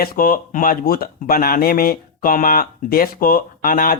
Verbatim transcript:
देश को मजबूत बनाने में, देश को अनाज